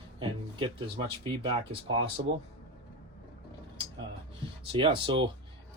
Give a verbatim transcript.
and get as much feedback as possible. Uh, so yeah, so